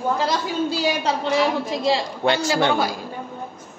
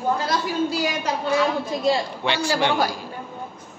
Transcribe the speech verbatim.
তারা ফিল্ম দিয়ে তারপরে হচ্ছে গিয়ে করলে বড় হয়।